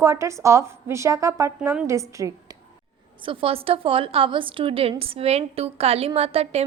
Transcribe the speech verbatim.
headquarters of Visakhapatnam district. So first of all, our students went to Kali Mata temple